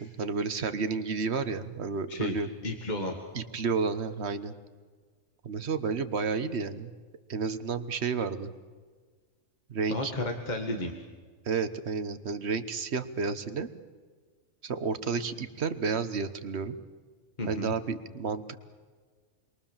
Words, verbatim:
Hani böyle Sergen'in giydiği var ya. Hani böyle Şey önü ipli olan. ipli olan. He, aynen. Mesela o bence bayağı iyiydi yani. En azından bir şey vardı. Daha Renk. karakterli diyeyim. Evet, aynen. Yani renk siyah beyaz yine. Mesela ortadaki ipler beyaz diye hatırlıyorum. Hı Ben hı. daha bir mantık